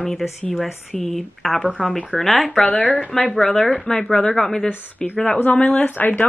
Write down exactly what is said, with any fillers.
me this U S C Abercrombie crew neck. Brother, my brother, my brother got me this speaker that was on my list. I don't